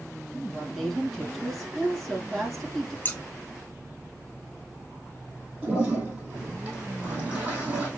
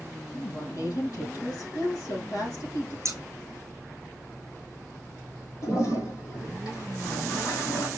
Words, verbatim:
What made him take to his heels so fast if he did?